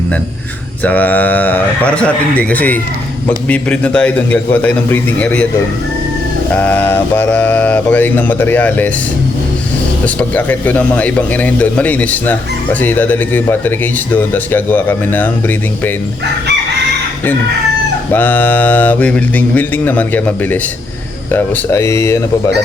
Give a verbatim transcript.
Saka para sa atin din kasi magbi-breed na tayo doon, gagawa tayo ng breeding area doon uh, para pagaling ng materyales. Tapos pag akit ko ng mga ibang inahin doon, malinis na kasi dadali ko yung battery cage doon, tapos gagawa kami ng breeding pen. Yun, uh, we building, building naman kaya mabilis. Tapos ay ano pa ba?